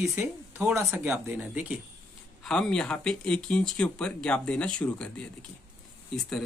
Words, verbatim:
इसे थोड़ा सा गैप देना है। देखिए हम यहाँ पे एक इंच के ऊपर गैप देना शुरू कर दिया। देखिए इस तरह